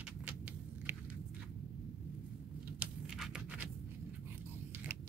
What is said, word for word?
(no speech)